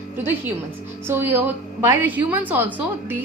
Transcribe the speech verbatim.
to the humans. So uh, by the humans also, these